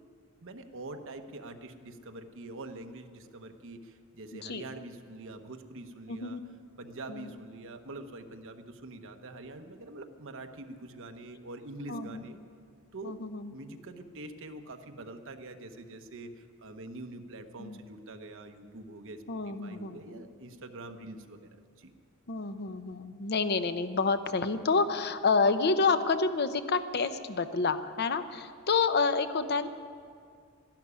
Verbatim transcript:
मैंने और टाइप के आर्टिस्ट डिस्कवर किए और लैंग्वेज डिस्कवर की, जैसे जी। हरियाणवी सुन लिया, भोजपुरी सुन हुँ, लिया, हुँ, हुँ। पंजाबी हुँ। सुन लिया, मतलब सॉरी पंजाबी तो सुन ही रहा था, हरियाणवी वगैरह मतलब मराठी भी कुछ गाने और इंग्लिश हाँ, हाँ। गाने। तो हुँ, हुँ, हुँ। म्यूज़िक का जो टेस्ट है वो काफ़ी बदलता गया जैसे-जैसे अ, मैं न्यू-न्यू प्लेटफ़ॉर्म से हुँ। जुड़ता गया, यूट्यूब हो गया, हुँ, स्पॉटिफ़ाई हुँ, हो गया या हुँ। इंस्टाग्राम रील्स वगैरह। जी। हुँ, हुँ, हुँ। नहीं, नहीं, नहीं, नहीं, बहुत सही। तो अ, ये जो आपका जो म्यूज़िक का टेस्ट बदला, है ना? तो अ, एक होता है